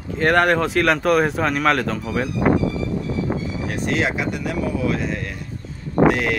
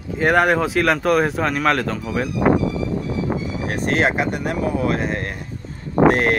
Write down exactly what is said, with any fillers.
¿Qué edades oscilan todos estos animales, don Jovel? Eh, sí, acá tenemos eh, de